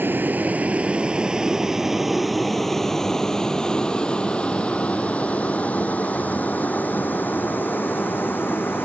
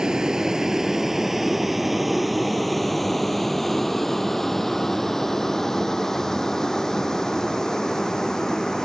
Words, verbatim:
(no speech)